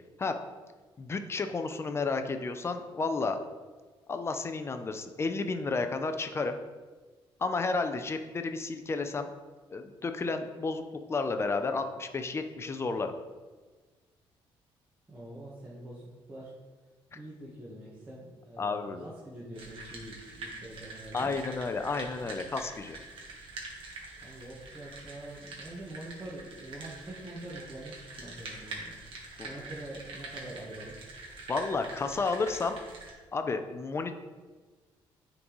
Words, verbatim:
Ha, bütçe konusunu merak ediyorsan valla Allah seni inandırsın. elli bin liraya kadar çıkarım. Ama herhalde cepleri bir silkelesem e, dökülen bozukluklarla beraber altmış beş yetmişi zorlarım. Oo, senin bozukluklar iyi döküyor demek. Sen e, Abi kas gücü diyorsun. Aynen öyle, aynen öyle. Kas gücü. Abi o fiyatlar, önce monitör, o zaman tek monitör kullanıyorsun. Monitöre ne kadar alıyoruz? Valla kasa alırsam abi monit